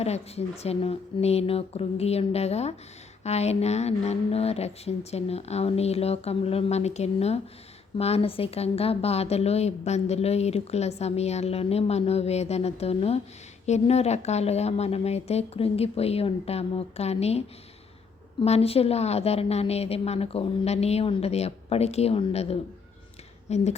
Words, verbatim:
రక్షించెను. నేను కృంగియుండగా ఆయన నన్ను రక్షించెను. అవును, ఈ లోకంలో మనకెన్నో మానసికంగా బాధలు, ఇబ్బందులు, ఇరుకుల సమయాల్లోనూ మనోవేదనతోనూ ఎన్నో రకాలుగా మనమైతే కృంగిపోయి ఉంటాము. కానీ మనుషుల ఆదరణ అనేది మనకు ఉండనే ఉండదు, ఎప్పటికీ ఉండదు. ఎందుకంటే